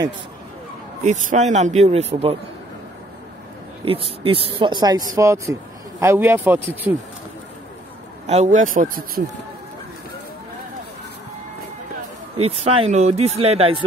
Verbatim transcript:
It's fine and beautiful, but it's it's size forty. I wear forty-two. I wear forty-two. It's fine. Oh, this leather is